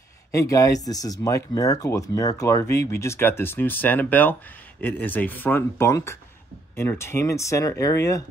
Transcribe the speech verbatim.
Hey guys, this is Mike Miracle with Miracle R V. We just got this new Sanibel. It is a front bunk entertainment center area.